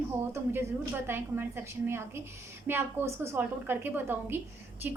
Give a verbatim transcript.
हो तो मुझे ज़रूर बताएं कमेंट सेक्शन में आके, मैं आपको उसको सॉल्व आउट करके बताऊंगी।